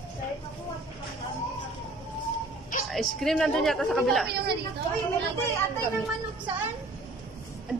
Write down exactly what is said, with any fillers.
Ice cream nandun yata sa kabila. Ate, ate ng manok saan?